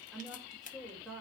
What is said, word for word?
I'm not sure.